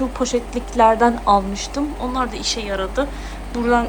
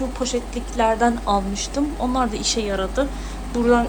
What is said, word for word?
Şu poşetliklerden almıştım. Onlar da işe yaradı. Buradan